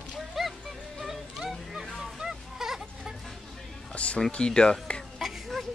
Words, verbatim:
A slinky duck.